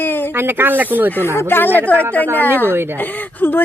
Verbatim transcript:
কানলে কোনো হইতো না, কানলে তো হইতো না।